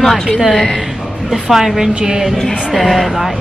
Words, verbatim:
like the the fire engines, the like